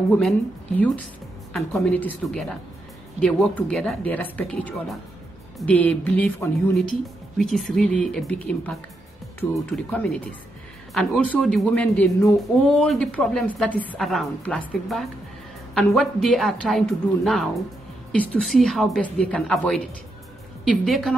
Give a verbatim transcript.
Women, youths, and communities together. They work together, they respect each other. They believe on unity, which is really a big impact to, to the communities. And also the women, they know all the problems that is around plastic bag. And what they are trying to do now is to see how best they can avoid it. If they cannot